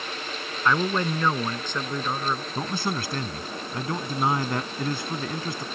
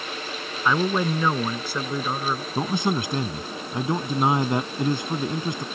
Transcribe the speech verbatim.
I will wed no one except my daughter. Don't misunderstand me. I don't deny that it is for the interest of